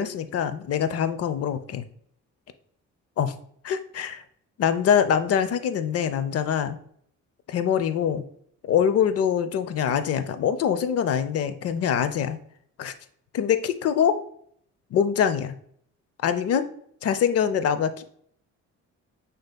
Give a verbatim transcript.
했으니까 내가 다음 거 한번 물어볼게. 어, 남자, 남자를 사귀는데 남자가 대머리고 얼굴도 좀 그냥 아재야. 약간 뭐 엄청 못생긴 건 아닌데 그냥 아재야. 근데 키 크고 몸짱이야. 아니면 잘생겼는데 나보다 키,